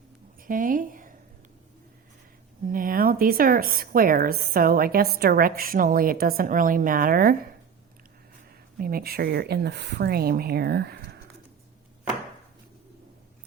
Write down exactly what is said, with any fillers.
Okay. Now these are squares, so I guess directionally it doesn't really matter. Let me make sure you're in the frame here.